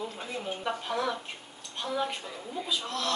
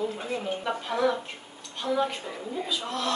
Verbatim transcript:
아니 뭔가 바나나 큐, 바나나 큐 너무 먹고 싶어.